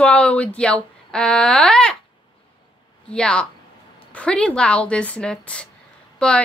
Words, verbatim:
with yell. Uh, yeah, pretty loud, isn't it? But